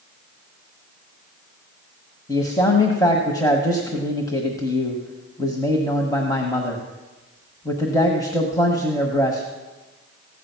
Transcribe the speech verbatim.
The astounding fact which I have just communicated to you was made known by my mother, with the dagger still plunged in her breast.